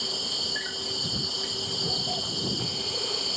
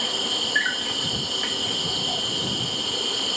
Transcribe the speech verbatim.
(no speech)